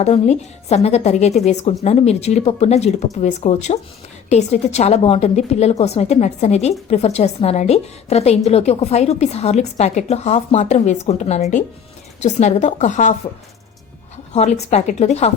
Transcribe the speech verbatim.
బాదంని సన్నగా తరిగైతే వేసుకుంటున్నాను. మీరు జీడిపప్పున జీడిపప్పు వేసుకోవచ్చు. టేస్ట్ అయితే చాలా బాగుంటుంది. పిల్లల కోసం అయితే నట్స్ అనేది ప్రిఫర్ చేస్తున్నానండి. తర్వాత ఇందులోకి ఒక ఫైవ్ రూపీస్ హార్లిక్స్ ప్యాకెట్లో హాఫ్ మాత్రం వేసుకుంటున్నానండి. చూస్తున్నారు కదా, ఒక హాఫ్ హార్లిక్స్ ప్యాకెట్లోది హాఫ్